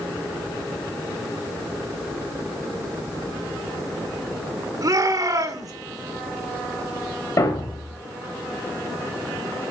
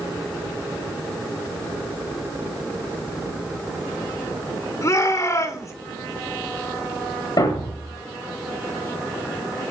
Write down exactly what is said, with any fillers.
(no speech)